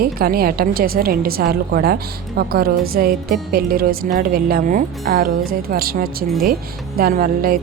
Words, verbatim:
కానీ అటెంప్ట్ చేసాం రెండు సార్లు కూడా. ఒక రోజు అయితే పెళ్లి రోజు నాడు వెళ్ళాము, ఆ రోజు అయితే వర్షం వచ్చింది, దానివల్ల అయితే